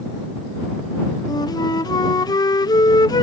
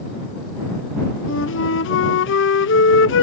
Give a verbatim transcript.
(no speech)